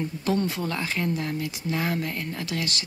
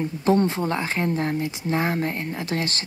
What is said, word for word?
Een bomvolle agenda met namen en adressen.